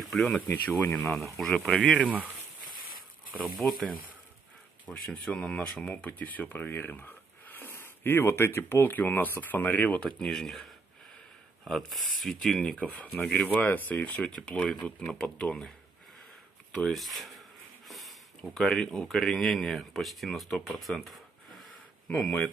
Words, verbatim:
Пленок ничего не надо. Уже проверено. Работаем. В общем, все на нашем опыте, все проверено. И вот эти полки у нас от фонарей, вот от нижних, от светильников нагреваются, и все тепло идут на поддоны. То есть укоренение почти на сто процентов. Ну, мы это